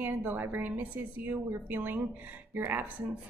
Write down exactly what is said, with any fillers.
And the library misses you. We're feeling your absence